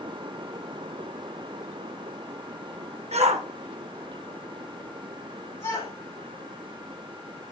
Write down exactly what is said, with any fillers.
(no speech)